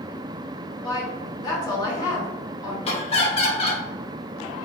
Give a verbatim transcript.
Why, that's all I have. On